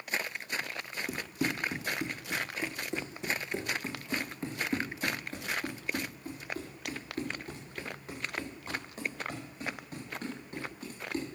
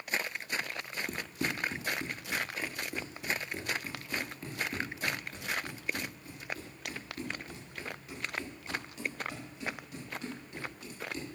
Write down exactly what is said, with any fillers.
(no speech)